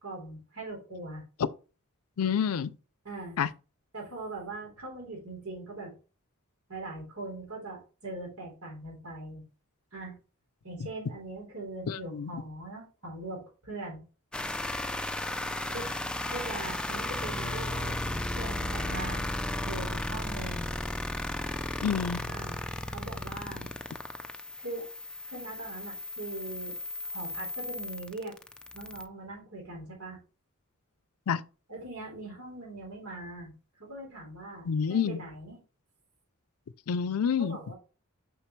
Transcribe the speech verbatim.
กล่อมให้เรากลัว อืม อ่า ค่ะ แต่พอแบบว่าเข้ามาอยู่จริง ๆ ก็แบบ หลาย ๆ คนก็จะเจอแตกต่างกันไป อ่ะ อย่างเช่น อันนี้ก็คืออือยู่หอม เนาะ หอรวมกับเพื่อน ที่ที่เวลาอันนี้จะเป็นที่เพื่อนบอกว่าเออห้องนึง อืม อ่า เขาบอกว่า คือคือณตอนนั้นน่ะ คือหอพักก็จะมีเรียกน้อง ๆ มานั่งคุยกันใช่เปล่า? ค่ะ แล้วทีเนี้ยมีห้องหนึ่งยังไม่มา เขาก็เลยถามว่า อื"เพื่อนไปม ไหน?" อืเขาม บอกว่า